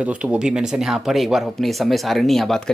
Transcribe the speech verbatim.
दोस्तों वो भी मेंशन यहाँ पर एक बार अपने समय सारणी बात